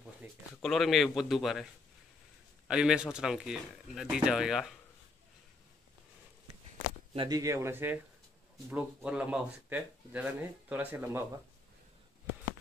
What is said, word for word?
Colour में बुद्धू पर है। अभी मैं सोच रहा हूँ कि नदी जाएगा, नदी के वजह से ब्लॉग और लंबा हो सकता है, ज़्यादा नहीं थोड़ा सा लंबा होगा।